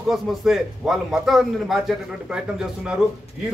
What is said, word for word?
కోసం వస్తే వాళ్ళు మతాన్ని మార్చేటటువంటి ప్రయత్నం చేస్తున్నారు. ఈ